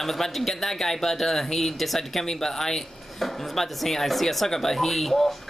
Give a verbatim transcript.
I was about to get that guy, but uh, he decided to kill me, but I, I was about to say I see a sucker, but he